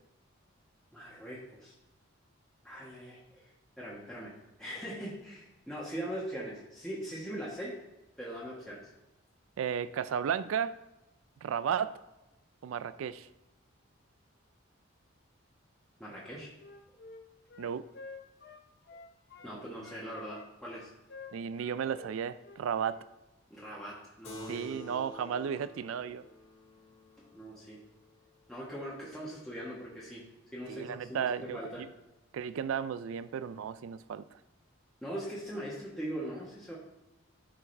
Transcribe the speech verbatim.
Marruecos. Ay, ay, ay. Espérame, espérame. No, sí, dame opciones. Sí, sí, sí me las sé, pero dame opciones. Eh, Casablanca, Rabat o Marrakech. ¿Marrakech? No. No, pues no sé, la verdad. ¿Cuál es? Ni, ni yo me la sabía. Rabat. Rabat, no. Sí, no, jamás lo hubiera atinado yo. No, sí. No, qué bueno que estamos estudiando, porque sí. Sí, no sí, sé. La neta, sí, yo, yo creí que andábamos bien, pero no, sí nos falta. No, es que este maestro, te digo, no, sí, so,